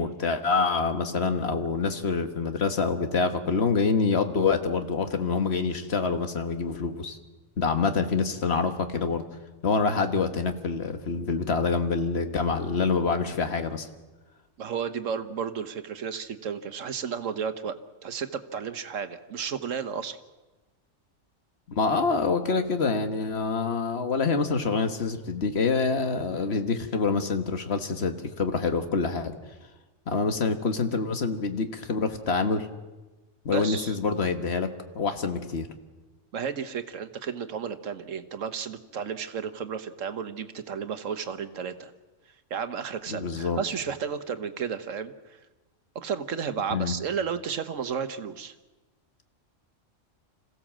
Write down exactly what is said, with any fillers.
وبتاع مثلا، او ناس في في المدرسه او بتاع، فكلهم جايين يقضوا وقت برضه اكتر من هم جايين يشتغلوا مثلا ويجيبوا فلوس. ده عامه في ناس انا اعرفها كده برضه، لو انا رايح اقضي وقت هناك في ال- في ال- في البتاع ده جنب الجامعه اللي انا ما بعملش فيها حاجه مثلا. ما هو دي بقى برضه الفكرة، في ناس كتير بتعمل كده، بس حاسس انها مضيعة وقت، تحس انت بتتعلمش حاجة، مش شغلانة اصلا. ما اه هو كده كده يعني، آه ولا هي مثلا شغلانه سيلز بتديك، هي بتديك خبره مثلا، انت لو شغال سيلز هتديك خبره حلوه في كل حاجه. اما مثلا الكول سنتر مثلا بيديك خبره في التعامل، ولو ان السيلز بس برضه هيديها لك هو احسن بكتير. ما هي دي الفكرة، انت خدمة عملاء بتعمل ايه؟ انت ما بس بتتعلمش غير الخبرة في التعامل، ودي بتتعلمها في اول شهرين ثلاثة، يا عم اخرك سنة. بس مش بالظبط. محتاج اكتر من كده، فاهم؟ اكتر من كده هيبقى عبث، الا مم. لو انت شايفها مزرعة فلوس.